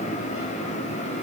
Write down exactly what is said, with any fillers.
(no speech)